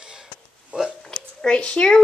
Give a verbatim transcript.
Right here